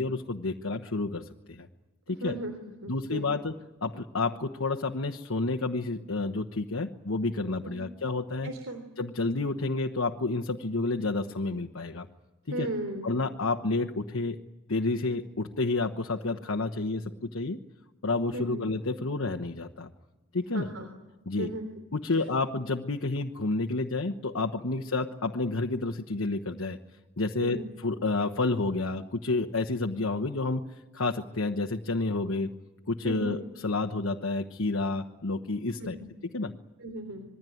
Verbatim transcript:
और उसको देखकर आप शुरू कर सकते हैं, ठीक हुँ, है? हुँ, हुँ, हुँ। दूसरी बात बिल्कुल। आप आपको थोड़ा-सा अपने सोने का भी सी अ, जो ठीक है, वो भी करना पड़ेगा। क्या होता है, अच्छा। जब जल्दी उठेंगे तो आपको इन सब चीज़ों के लिए ज़्यादा समय मिल पाएगा, ठीक है? वरना हुँ। आप लेट उठे, देरी से उठते ही आपको साथ के साथ खाना चाहिए, सब कुछ चाहिए और आप वो हुँ, शुरू कर हुँ। लेते हैं, फिर वो रह नहीं जाता, ठीक है हाँ, ना? हाँ। जी, हुँ, हुँ, हुँ। कुछ आप जब भी कहीं घूमने के लिए जाएँ, तो आप अपने साथ अपने घर की तरफ से चीज़ें लेकर जाएँ। जैसे हुँ। फुर अ, फल हो गया, कुछ ऐसी सब्जियाँ हो गई जो हम खा सकते हैं, जैसे चने हो गए, कुछ हुँ, हुँ। सलाद हो जाता है, खीरा, लौकी इस हुँ। टाइप से, ठीक है ना? हुँ, हुँ, हुँ।